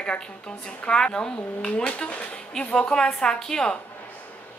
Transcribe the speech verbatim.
pegar aqui um tomzinho claro, não muito. E vou começar aqui, ó,